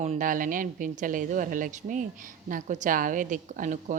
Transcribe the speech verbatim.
ఉండాలని అనిపించలేదు వరలక్ష్మి. నాకు చావే దిక్కు అనుకో